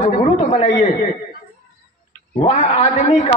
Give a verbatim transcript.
गुरु तो बनाइए। वह आदमी का